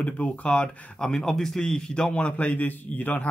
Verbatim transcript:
card. I mean, obviously if you don't want to play this, you don't have